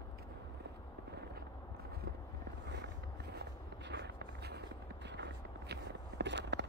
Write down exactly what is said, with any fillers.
(no speech)